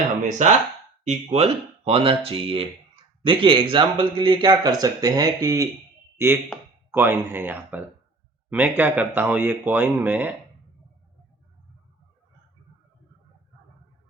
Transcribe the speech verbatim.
हमेशा इक्वल होना चाहिए। देखिए एग्जाम्पल के लिए क्या कर सकते हैं कि एक कॉइन है, यहाँ पर मैं क्या करता हूं, ये कॉइन में